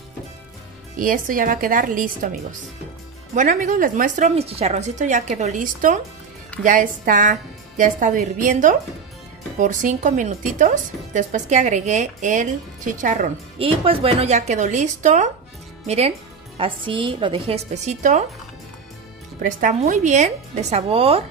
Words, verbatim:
Y esto ya va a quedar listo, amigos. Bueno, amigos, les muestro, mi chicharroncito ya quedó listo. Ya está, ya ha estado hirviendo por cinco minutitos después que agregué el chicharrón. Y pues bueno, ya quedó listo. Miren, así lo dejé espesito. Pero está muy bien de sabor,